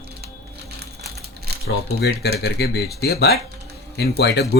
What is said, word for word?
propagate कर करके बेचती है, but in quite a good